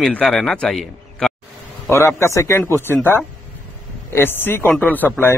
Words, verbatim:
मिलता रहना चाहिए। और आपका सेकेंड क्वेश्चन था एससी कंट्रोल सप्लाई